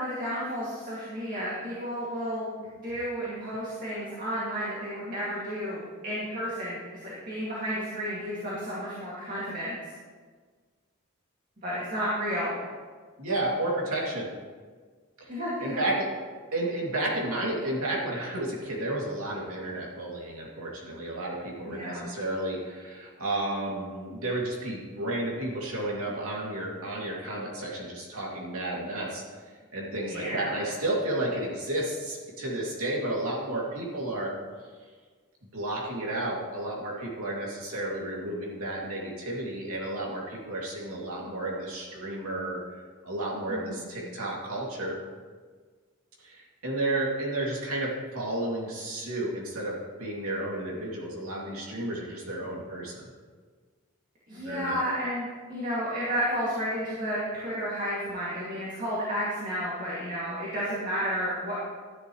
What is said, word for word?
of the downfalls of social media. People will do and post things online that they would never do in person. It's like being behind a screen gives them so much more confidence, but it's not real. Yeah, or protection. And back in, in back in my in back when I was a kid, there was a lot of internet bullying. Unfortunately, a lot of people were Yeah. necessarily um, there would just be random people showing up on your on your comment section, just talking mad mess and things like that. And I Yeah. still feel like it exists to this day, but a lot more people are blocking it out. A lot more people are necessarily removing that negativity, and a lot more people are seeing a lot more of this streamer, a lot more of this TikTok culture, and they're and they're just kind of following suit instead of being their own individuals. A lot of these streamers are just their own person. They're not. Yeah, and you know, if that falls right into the Twitter hive mind. I mean, it's called X now, but you know, it doesn't matter what